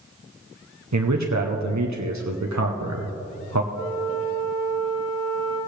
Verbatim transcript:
In which battle Demetrius was the conqueror.